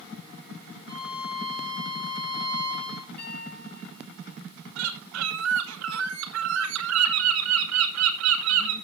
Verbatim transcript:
(no speech)